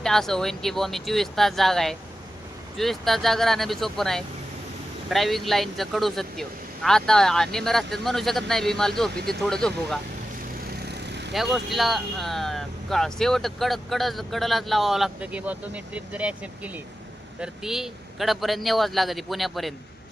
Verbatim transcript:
असं होईन की बुवा मी चोवीस तास जागा आहे. चोवीस तास जागा राहणं बी सोपं नाही. ड्रायव्हिंग लाईनचं कडू सत्य. आता नेहमी रस्त्यात म्हणू शकत नाही बी मला झोपी ती थोडं झोपू का. या गोष्टीला शेवट कड कड कडलाच लावावं लागतं की बुवा तुम्ही ट्रिप जर ॲक्सेप्ट केली तर ती कडपर्यंत नेवाच लागते पुण्यापर्यंत.